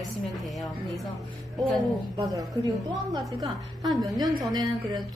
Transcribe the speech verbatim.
하시면 돼요. 그래서 오, 맞아요. 그리고 또 한 가지가 한 몇 년 전에는 그래도